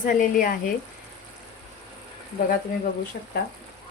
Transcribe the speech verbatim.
झालेली आहे बघा, तुम्ही बघू शकता